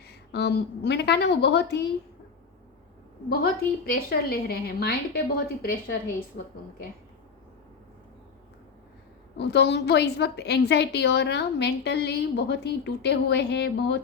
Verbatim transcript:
मैंने कहा ना वो बहुत ही बहुत ही प्रेशर ले रहे हैं, माइंड पे बहुत ही प्रेशर है इस वक्त उनके, तो वो इस वक्त एंजाइटी और मेंटली बहुत ही टूटे हुए हैं, बहुत